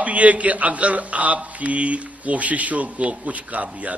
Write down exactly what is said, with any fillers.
ये कि अगर आपकी कोशिशों को कुछ कामयाबी